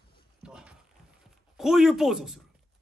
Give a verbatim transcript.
とこういうポーズをする。